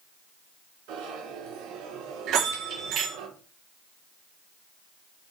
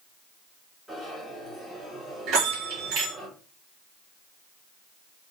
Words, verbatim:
(no speech)